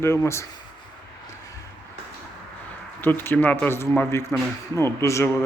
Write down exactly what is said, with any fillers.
Дивимось. Тут кімната з двома вікнами, ну, дуже велика.